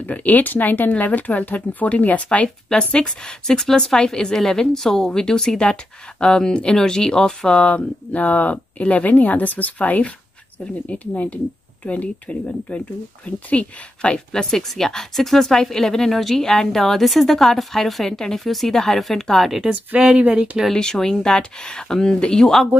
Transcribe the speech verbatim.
eight, nine, ten, eleven, twelve, thirteen, fourteen. Yes, five plus six. six plus five is eleven. So we do see that um, energy of um, uh, eleven. Yeah, this was five, seventeen, eighteen, nineteen, twenty, twenty-one, twenty-two, twenty-three. five plus six. Yeah, six plus five, eleven energy. And uh, this is the card of Hierophant. And if you see the Hierophant card, it is very, very clearly showing that um, you are going